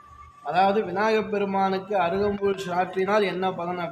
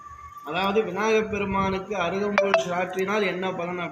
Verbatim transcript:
அதாவது விநாயகப் பெருமானுக்கு அருகம்புல் சாற்றினால் என்ன பலன்?